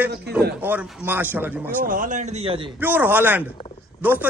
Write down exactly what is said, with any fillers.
और माशाल्लाह जी माशाल्लाह हालैंड दी है जी प्योर हालैंड दोस्तों